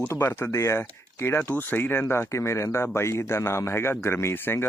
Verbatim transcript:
ਬੂਤ ਵਰਤਦੇ ਆ, ਕਿਹੜਾ ਤੂੰ ਸਹੀ ਰਹਿੰਦਾ ਕਿਵੇਂ ਰਹਿੰਦਾ। ਬਾਈ ਦਾ ਨਾਮ ਹੈਗਾ ਗੁਰਮੀਤ ਸਿੰਘ।